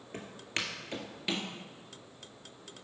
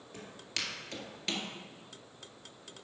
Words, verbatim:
(no speech)